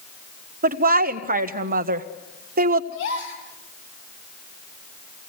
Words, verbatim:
But why? Inquired her mother. They will...